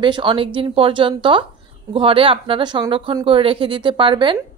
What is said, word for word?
বেশ অনেক দিন পর্যন্ত ঘরে আপনারা সংরক্ষণ করে রেখে দিতে পারবেন।